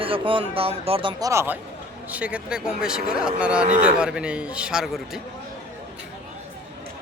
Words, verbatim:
যখন দাম দরদাম করা হয় সেক্ষেত্রে কম বেশি করে আপনারা নিতে পারবেন এই ষাঁড় গরুটি।